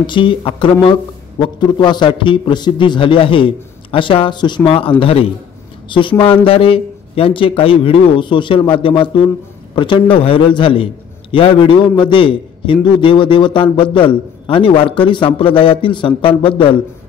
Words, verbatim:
ची आक्रमक वक्तृत्वासाठी प्रसिद्धी झाली आहे अशा सुषमा अंधारे सुषमा अंधारे यांचे काही व्हिडिओ सोशल माध्यमातून प्रचंड व्हायरल झाले। या व्हिडिओमध्ये हिंदू देवदेवतांबद्दल आणि वारकरी संप्रदायातील संतांबद्दल